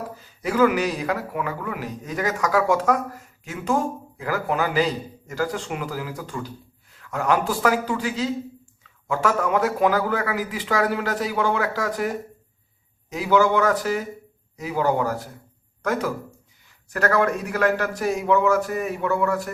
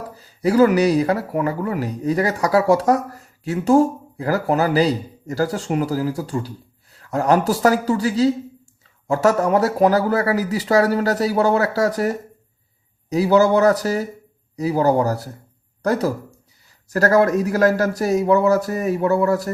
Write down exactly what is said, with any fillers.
এগুলো নেই, এখানে কণাগুলো নেই, এই জায়গায় থাকার কথা কিন্তু এখানে কণা নেই, এটা হচ্ছে শূন্যতাজনিত ত্রুটি। আর আন্তঃস্থানিক ত্রুটি কি, অর্থাৎ আমাদের কণাগুলো একটা নির্দিষ্ট অ্যারেঞ্জমেন্ট আছে, এই বরাবর একটা আছে, এই বরাবর আছে, এই বরাবর আছে, তাই তো, সেটাকে আবার এইদিকে লাইন টানছে, এই বরাবর আছে, এই বরাবর আছে,